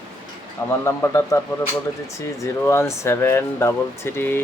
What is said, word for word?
আমার নাম্বারটা তারপরে বলে দিচ্ছি zero one seven double three